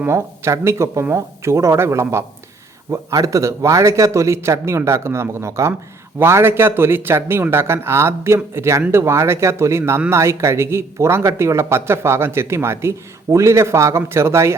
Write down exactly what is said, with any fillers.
ോ ചട്നിക്കൊപ്പമോ ചൂടോടെ വിളമ്പാം. അടുത്തത് വാഴയ്ക്ക തൊലി ചട്നി ഉണ്ടാക്കുന്നത് നമുക്ക് നോക്കാം. വാഴയ്ക്ക തൊലി ചട്നി ഉണ്ടാക്കാൻ ആദ്യം രണ്ട് വാഴയ്ക്ക തൊലി നന്നായി കഴുകി പുറം കട്ടിയുള്ള പച്ചഭാഗം ചെത്തി മാറ്റി ഉള്ളിലെ ഭാഗം ചെറുതായി